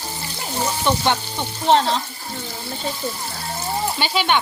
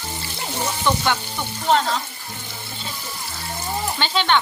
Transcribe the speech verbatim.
สุกแบบสุกทั่วเนาะไม่ใช่สุกไม่ใช่แบบ